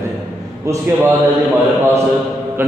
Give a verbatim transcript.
उसके बाद है जी हमारे पास